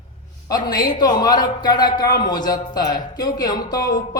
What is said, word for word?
और नहीं तो हमारा कड़ा काम हो जाता है, क्योंकि हम तो ऊपर